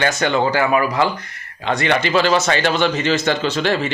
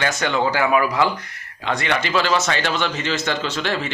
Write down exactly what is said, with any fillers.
আছে লগতে আমাৰো ভাল আজি ৰাতিপুৱা দেবা চাৰিটা বজাত ভিডিঅ' ষ্টাৰ্ট কৰিছো দে